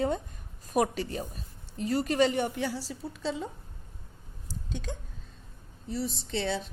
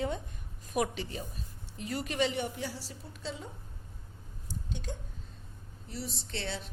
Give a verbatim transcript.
हुआ फोर्टी दिया हुआ है। यू की वैल्यू आप यहाँ से पुट कर लो, ठीक है, यू स्क्वायर